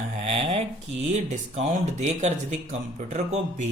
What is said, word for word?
है कि डिस्काउंट देकर यदि कंप्यूटर को